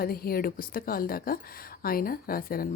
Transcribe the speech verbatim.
పదిహేడు పుస్తకాల దాకా ఆయన రాశారనమాట.